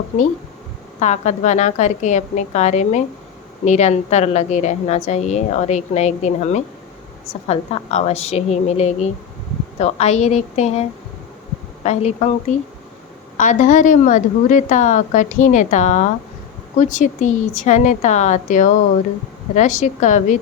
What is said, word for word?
अपनी ताकत बना करके अपने कार्य में निरंतर लगे रहना चाहिए और एक न एक दिन हमें सफलता अवश्य ही मिलेगी। तो आइए देखते हैं पहली पंक्ति। अधर मधुरता कठिनता कुछ तीक्ष्णता त्योर रस कवि